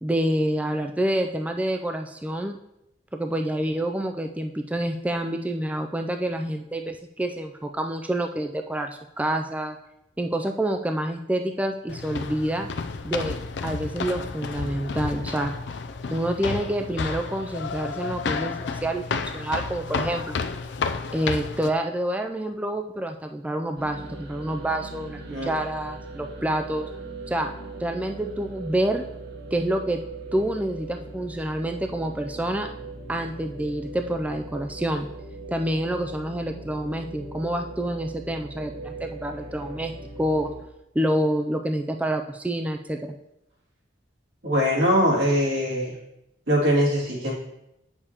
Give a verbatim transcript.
de hablarte de temas de decoración, porque pues ya llevo como que tiempito en este ámbito y me he dado cuenta que la gente hay veces que se enfoca mucho en lo que es decorar sus casas, en cosas como que más estéticas y se olvida de a veces lo fundamental. O sea, uno tiene que primero concentrarse en lo que es esencial y funcional, como por ejemplo, eh, te, voy a, te voy a dar un ejemplo, pero hasta comprar unos vasos, hasta comprar unos vasos, las cucharas, los platos. O sea, realmente tú ver qué es lo que tú necesitas funcionalmente como persona antes de irte por la decoración. También en lo que son los electrodomésticos, ¿cómo vas tú en ese tema? O sea, que tienes que comprar electrodomésticos, lo, lo que necesitas para la cocina, etcétera. Bueno, eh, lo que necesiten.